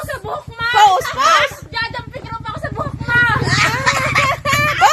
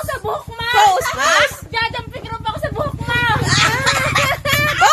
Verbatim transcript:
Sa buhok mo! Post! Post!